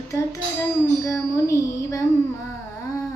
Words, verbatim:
తరంగము నీవమ్మా